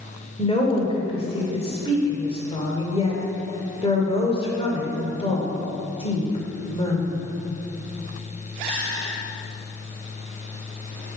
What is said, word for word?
No one could perceive it speaking of song, and yet there arose from it a dull, deep murmur.